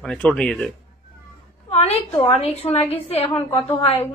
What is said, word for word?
মানে চোর নিয়ে যায়। অনেক তো অনেক শোনা গেছে, এখন কত হয়